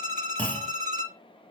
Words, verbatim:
(no speech)